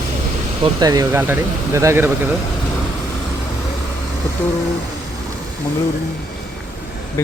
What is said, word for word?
ಹೋಗ್ತಾ ಇದೀವಿ ಇವಾಗ ಆಲ್ರೆಡಿ ಗದಗಿರ್ಬೇಕಿದು ಪುತ್ತೂರು ಮಂಗಳೂರು